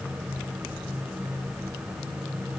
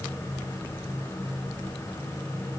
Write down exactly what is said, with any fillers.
(no speech)